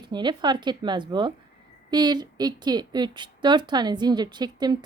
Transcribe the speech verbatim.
tekniğiyle fark etmez bu. bir, iki, üç, dört tane zincir çektim.